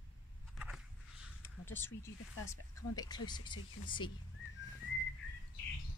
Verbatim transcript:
I'll just read you the first bit. Come a bit closer so you can see.